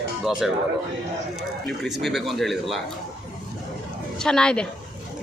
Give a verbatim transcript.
ದೋಸೆಗಳು ನೀವು ಕ್ರಿಸ್ಪಿ ಬೇಕು ಅಂತ ಹೇಳಿದ್ರಲ್ಲ ಚೆನ್ನಾಗಿದೆ.